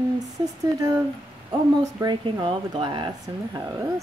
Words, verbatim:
consisted of almost breaking all the glass in the house.